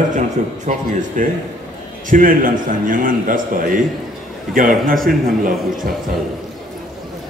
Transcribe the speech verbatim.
장수 초청했을 치멜랑산 양안 다스바이 이게 나신 함라 부착살